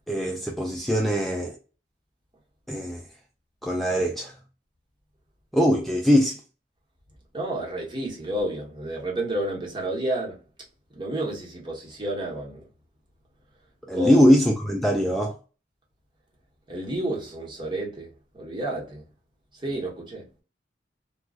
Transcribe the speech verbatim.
eh, se posicione eh, con la derecha. Uy, qué difícil. No, es re difícil, obvio. De repente lo van a empezar a odiar. Lo mismo que si se posiciona con, El Dibu con... hizo un comentario, ¿no? El Dibu es un sorete, olvídate. Sí, lo escuché.